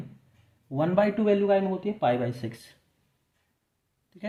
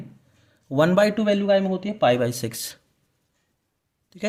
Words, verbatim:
One by two value काय में होती है पाई बाई सिक्स, ठीक है।